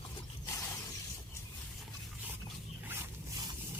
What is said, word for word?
(no speech)